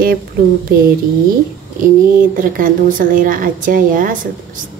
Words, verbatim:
blueberry. Ini tergantung selera aja ya,